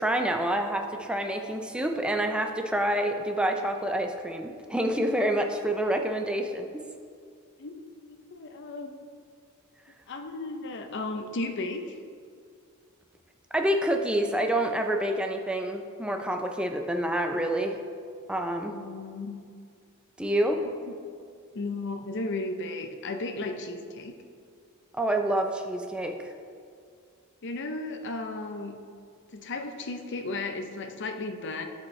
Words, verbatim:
try now. I have to try making soup, and I have to try Dubai chocolate ice cream. Thank you very much for the recommendations. Um, um, do you bake? I bake cookies. I don't ever bake anything more complicated than that, really. Um, do you? No, I don't really bake. I bake like cheesecake. Oh, I love cheesecake. You know, um, the type of cheesecake where it's like slightly burnt